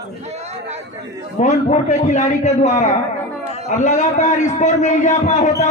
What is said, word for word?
सोनपुर के खिलाड़ी के द्वारा और लगातार स्कोर में इजाफा होता